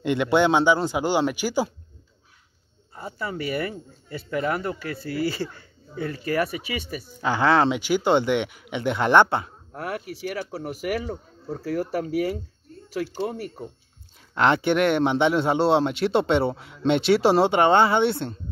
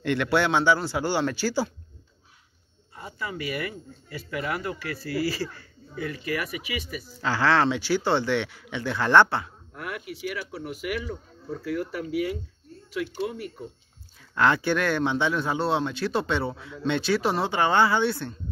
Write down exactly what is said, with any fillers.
¿Y le puede mandar un saludo a Mechito? Ah, también, esperando que sí, el que hace chistes. Ajá, Mechito, el de, el de Jalapa. Ah, quisiera conocerlo, porque yo también soy cómico. Ah, quiere mandarle un saludo a Mechito, pero Mechito no trabaja, dicen.